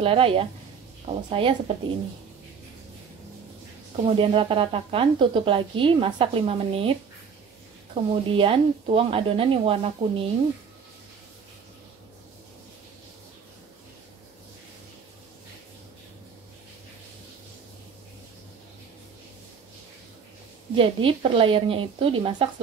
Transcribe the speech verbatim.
selera ya. Kalau saya seperti ini. Kemudian rata-ratakan, tutup lagi, masak lima menit. Kemudian tuang adonan yang warna kuning. Jadi per layernya itu dimasak